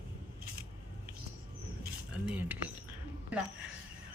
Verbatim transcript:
అన్నీ ఇంటికి